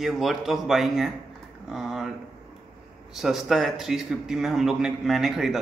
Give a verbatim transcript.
ये worth of buying है, सस्ता है, थ्री फिफ्टी में हम लोग ने मैंने ख़रीदा